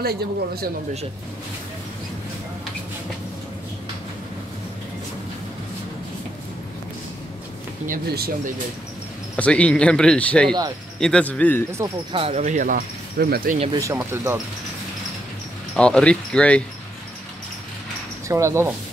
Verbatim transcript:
Legge på golvet och se om någon bryr sig. Ingen bryr sig om det grej. Alltså ingen bryr sig. Inte ens vi. Det står folk här över hela rummet och ingen bryr sig om att du är död. Ja, Rip Gray. Ska vi rädda honom?